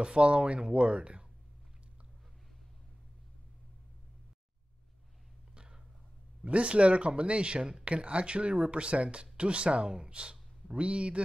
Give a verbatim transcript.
the following word. This letter combination can actually represent two sounds. Read